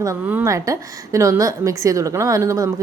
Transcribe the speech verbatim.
നന്നായിട്ട് ഇതിനൊന്ന് മിക്സ് ചെയ്ത് കൊടുക്കണം. അതിന് മുമ്പ് നമുക്ക്